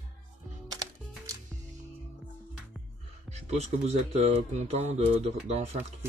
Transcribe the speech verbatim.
Je suppose que vous êtes euh, content de, de, d'enfin retrouver